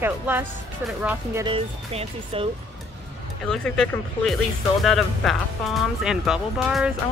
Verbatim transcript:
Out less so that Ross can get his fancy soap. It looks like they're completely sold out of bath bombs and bubble bars.